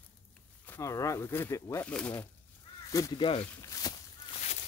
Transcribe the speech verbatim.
All right, we've got a bit wet, but we're good to go.